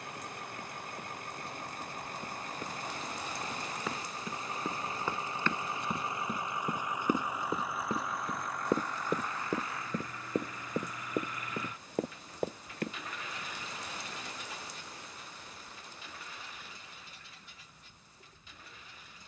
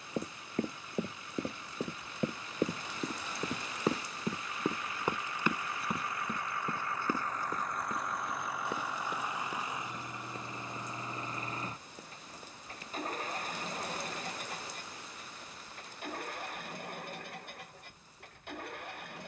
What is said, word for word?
(no speech)